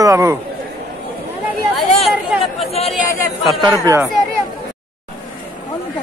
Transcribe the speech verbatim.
बाबू सत्तर रुपया।